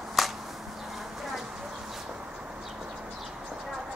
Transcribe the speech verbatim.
(no speech)